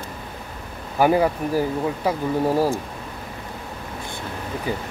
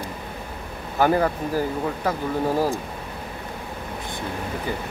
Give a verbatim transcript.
밤에 같은데 이걸 딱 누르면은 이렇게